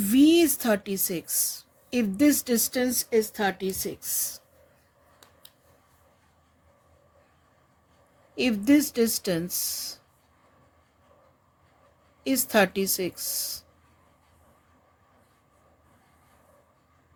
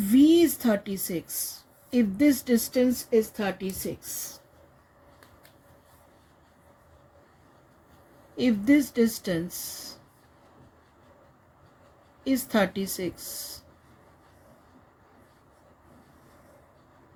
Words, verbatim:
V is thirty-six. If this distance is thirty-six, if this distance is thirty-six,